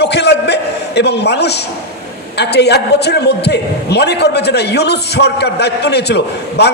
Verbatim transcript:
চোখে লাগবে এবং মানুষ একটা এক বছরের মধ্যে মনে করবে যে না ইউনূস সরকার দায়িত্ব নিয়েছিল।